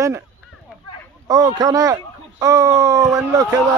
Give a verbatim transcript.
Oh, Connor! Oh, and look at that!